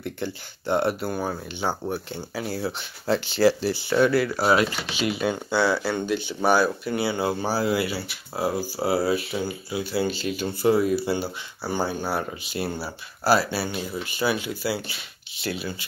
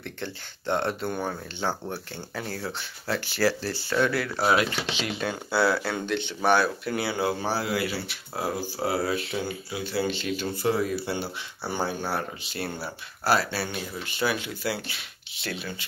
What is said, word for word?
because the other one is not working. Anywho, let's get this started. Uh, season, uh, and this is my opinion of my rating of uh, Stranger Things season four, even though I might not have seen them. Alright, anywho, Stranger Things season